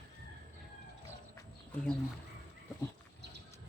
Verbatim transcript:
Ayan o.